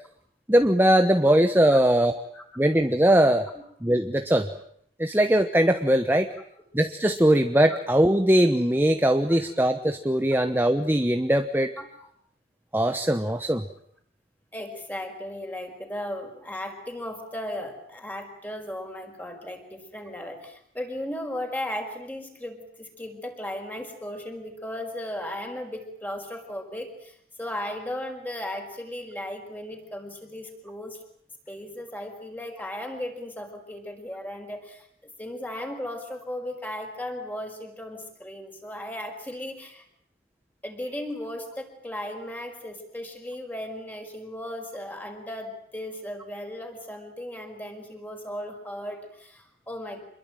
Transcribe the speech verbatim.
The uh, the boys uh, went into the well. That's all. It's like a kind of well, right? That's the story. But how they make, how they start the story, and how they end up it, awesome, awesome. Exactly, like the acting of the actors, oh my god, like different level. But you know what? I actually skip skip the climax portion because uh, I am a bit claustrophobic, so I don't uh, actually like when it comes to these closed spaces. I feel like I am getting suffocated here, and uh, since I am claustrophobic, I can't watch it on screen. So I actually didn't watch the climax, especially when uh, he was uh, under this uh, well or something, and then he was all hurt. Oh my